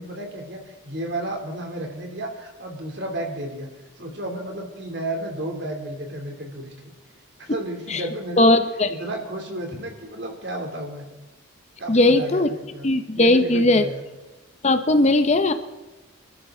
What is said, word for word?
पता है क्या किया, ये वाला मतलब हमें रखने दिया और दूसरा बैग दे दिया। सोचो हमें मतलब तीन हज़ार में दो बैग मिल गए थे अमेरिकन टूरिस्ट के। मतलब लिटरली घर पे मेरे बहुत को इतना खुश हुए थे ना कि मतलब क्या बताऊं मैं, काफी यही मजा आ तो गया था एकदम। यही ये तो चीज़ दिक्कत है। है। तो आपको मिल गया